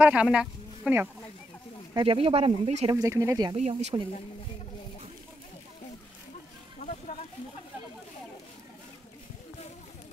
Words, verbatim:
बारा थाङामोन ना खनायाव लाइब्रेरिया बैयाव बारामोन बै साइडआव बुजायथ'नाय लाइब्रेरिया बैयाव स्कुलनि